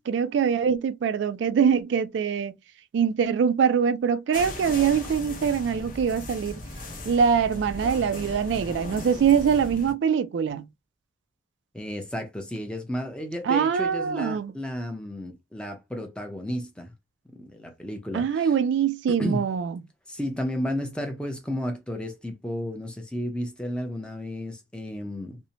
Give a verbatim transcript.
creo que había visto, y perdón que te, que te interrumpa Rubén, pero creo que había visto en Instagram algo que iba a salir la hermana de la viuda negra. No sé si es esa la misma película. Eh, Exacto, sí, ella es más, ella, de hecho, ella es la, Ah, la, mm, la protagonista de la película. ay, buenísimo. Sí, también van a estar pues como actores tipo, no sé si viste en alguna vez, em,